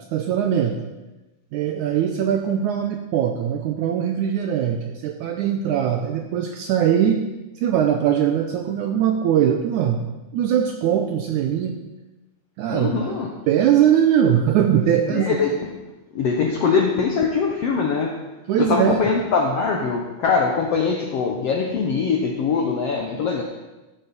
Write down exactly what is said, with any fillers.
estacionamento. É, aí você vai comprar uma pipoca, vai comprar um refrigerante, você paga a entrada, e depois que sair, você vai na praia de alimentação comer alguma coisa. Pô, duzentos conto, um cineminha. Cara, uhum. pesa, né, meu? Pesa. E daí tem que escolher bem certinho o filme, né? Pois eu tava é. acompanhando da Marvel, cara, eu acompanhei, tipo, Guerra Infinita e tudo, né? Muito legal.